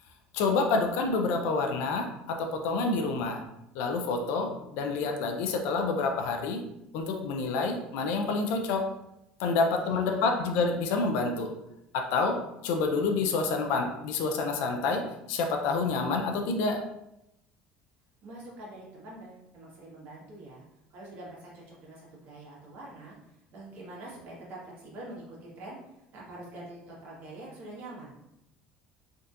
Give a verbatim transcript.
Coba padukan beberapa warna atau potongan di rumah, lalu foto dan lihat lagi setelah beberapa hari untuk menilai mana yang paling cocok. Pendapat teman dekat juga bisa membantu. Atau coba dulu di suasana pan, di suasana santai, siapa tahu nyaman atau tidak. Masukan dari teman memang sering membantu ya. Kalau sudah merasa cocok dengan satu gaya atau warna, bagaimana supaya tetap fleksibel mengikuti tren tanpa harus ganti total gaya yang sudah nyaman?